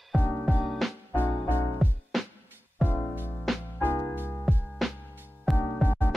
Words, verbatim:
(no speech)